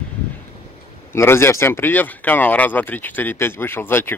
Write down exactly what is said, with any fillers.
Друзья, всем привет! Канал раз, два, три, четыре, пять вышел зайчик